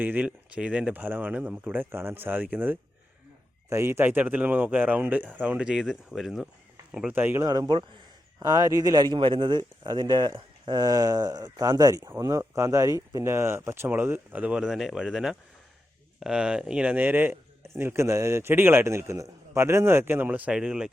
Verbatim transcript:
രീതിയിൽ ചെയ്തതിൻ്റെ ഫലമാണ് നമുക്കിവിടെ കാണാൻ സാധിക്കുന്നത്. തൈ തൈത്തടത്തിൽ നമ്മൾ നോക്കുക റൗണ്ട് റൗണ്ട് ചെയ്ത് വരുന്നു. അപ്പോൾ തൈകൾ നടുമ്പോൾ ആ രീതിയിലായിരിക്കും വരുന്നത്. അതിൻ്റെ കാന്താരി ഒന്ന് കാന്താരി പിന്നെ പച്ചമുളക് അതുപോലെ തന്നെ വഴുതന ഇങ്ങനെ നേരെ നിൽക്കുന്നത് ചെടികളായിട്ട് നിൽക്കുന്നത്. പടരുന്നതൊക്കെ നമ്മൾ സൈഡുകളിലേക്ക്